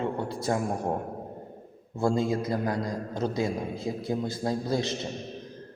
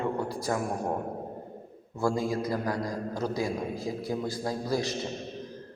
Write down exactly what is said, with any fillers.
Отця мого. Вони є для мене родиною, якимось найближчим.